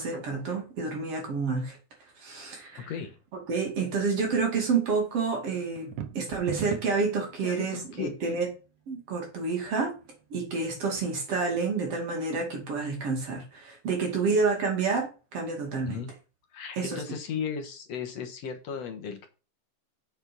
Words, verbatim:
se despertó y dormía como un ángel. Okay. Okay, entonces yo creo que es un poco eh, establecer qué hábitos quieres eh, tener con tu hija y que estos se instalen de tal manera que puedas descansar. De que tu vida va a cambiar, cambia totalmente. Uh-huh. Eso Entonces sí, sí es, es, es cierto el